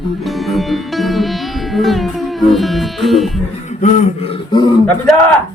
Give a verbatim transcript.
Kapita!